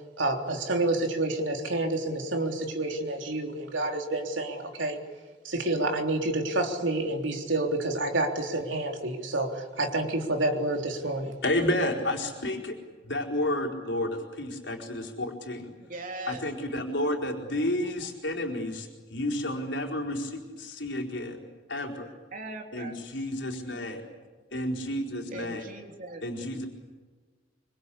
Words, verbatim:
uh, a similar situation as Candace and a similar situation as you, and God has been saying, okay, Sakila, I need you to trust me and be still because I got this in hand for you. So I thank you for that word this morning. Amen. I speak that word, Lord, of peace, Exodus fourteen. Yes. I thank you that, Lord, that these enemies you shall never receive, see again, ever. ever. In Jesus' name. In Jesus' name. In Jesus' name. In Jesus'